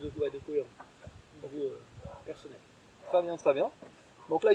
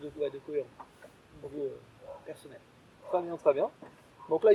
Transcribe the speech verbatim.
de, ouais, de cohérence pour vous euh, personnel. Très bien, très bien. Donc là,